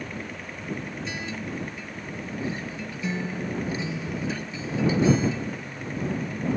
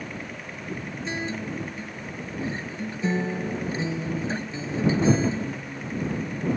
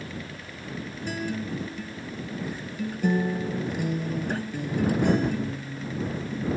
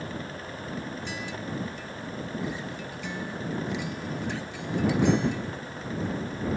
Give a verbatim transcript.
(no speech)